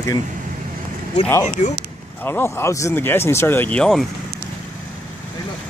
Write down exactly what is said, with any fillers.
What did he do? I don't know. I was just in the gas and he started like yelling.